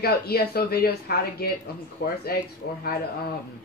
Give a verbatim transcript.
Check out E S O videos, how to get um, chorus eggs, or how to um